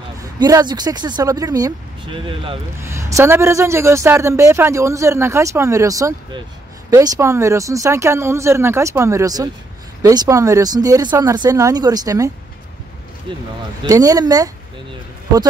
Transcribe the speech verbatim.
Biraz yüksek ses alabilir miyim? Bir şey değil abi. Sana biraz önce gösterdim beyefendi, on üzerinden kaç puan veriyorsun? beş. beş puan veriyorsun. Sen kendin on üzerinden kaç puan veriyorsun? beş. beş puan veriyorsun. Diğer insanlar seninle aynı görüşte mi? Bilmiyorum abi. Deneyelim mi? Deneyelim. Foto